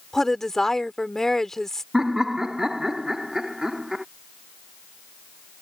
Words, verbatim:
But a desire for marriage is...